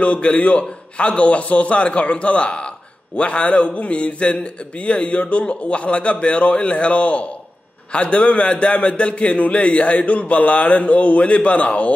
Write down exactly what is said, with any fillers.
loo geliyo xagga wax soo saarka cuntada waxaana ugu muhiimsan biyo iyo dhul wax laga beero in la helo haddaba maadaama dalkeenu leeyahay dhul ballaaran oo weli bana